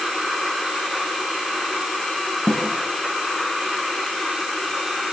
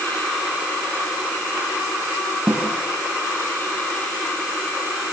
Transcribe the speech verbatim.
(no speech)